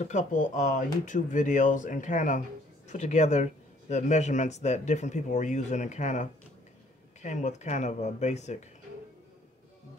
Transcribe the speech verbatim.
a couple uh, YouTube videos and kind of put together the measurements that different people were using and kind of came with kind of a basic